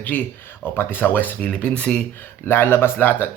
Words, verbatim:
G o pati sa West Philippine Sea, lalabas lahat.